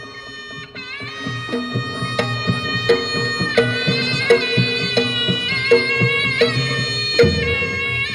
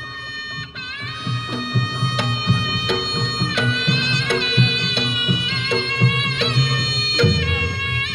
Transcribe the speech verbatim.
(no speech)